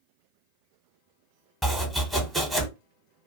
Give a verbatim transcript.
(no speech)